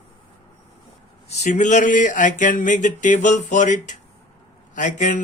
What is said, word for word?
Similarly, I can make the table for it. I can